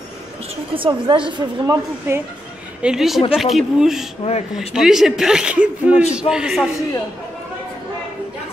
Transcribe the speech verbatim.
Je trouve que son visage il fait vraiment poupée. Et lui j'ai peur qu'il bouge. Ouais, comment tu parles... Lui j'ai peur qu'il bouge. Comment tu parles de sa fille?